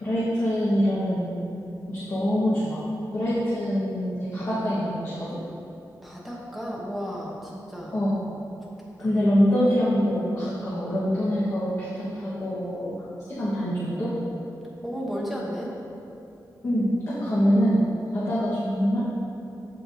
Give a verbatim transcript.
브라이튼이라는 곳이 너무 좋아. 브라이튼에 바닷가에 있는 곳이거든. 바닷가? 와, 진짜. 어. 근데 런던이랑 너무 가까워. 런던에서 기차 타고 한 시간 반 정도? 어, 멀지 않네. 응, 딱 가면은 바다가 정말